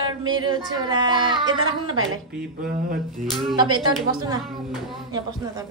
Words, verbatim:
मेरो छोरा यता राख्नु न भाइलाई। तपाईँ यताउति बस्नु न, यहाँ बस्नु न तपाईँ।